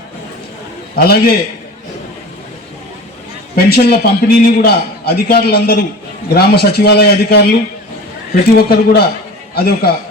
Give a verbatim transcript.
అలాగే పెన్షన్ల పంపిణీని కూడా అధికారులందరూ, గ్రామ సచివాలయ అధికారులు ప్రతి ఒక్కరు కూడా అది ఒక